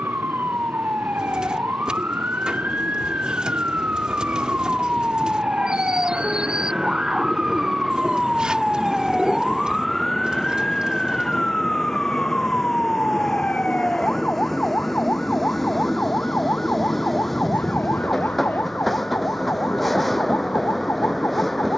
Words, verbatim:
(no speech)